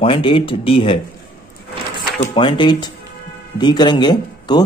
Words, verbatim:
point eight D है, तो point eight D करेंगे तो